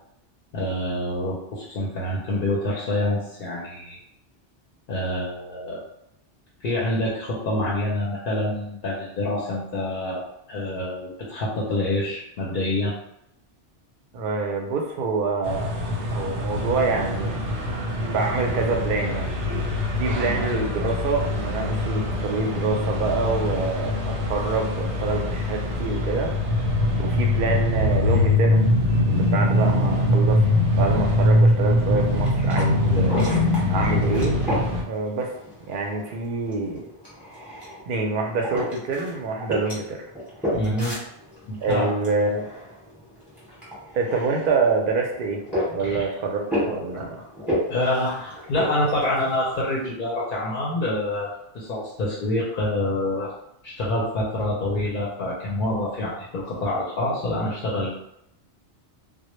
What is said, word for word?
آه، خصوصا كمان كمبيوتر ساينس يعني. آه، في عندك خطة معينة مثلا بعد الدراسة أنت آه، بتخطط لإيش مبدئيا؟ آه، بص هو هو الموضوع يعني بعمل كذا بلان يعني. في بلان للدراسة إن أنا أمشي في طريق دراسة بقى وأتخرج وأشتغل بشهادتي وكده. وفي بلان لونج تيرم اللي بعد بقى ما أخلص، بعد ما أتخرج وأشتغل شوية في مصر، عايز أعمل إيه. آه، بس يعني في اتنين، واحدة شورت تيرم وواحدة لونج تيرم. مهم. ممتاز. طب وانت درست ايه؟ ولا اتخرجت ولا؟ آه، لا أنا طبعا أنا خريج إدارة أعمال، آه، اختصاص تسويق. آه، اشتغلت فترة طويلة فكموظف يعني في القطاع الخاص. الآن أشتغل